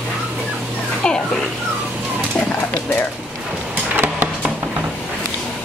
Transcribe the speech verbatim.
Abby. Get out of there.